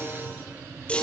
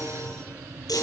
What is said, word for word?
(no speech)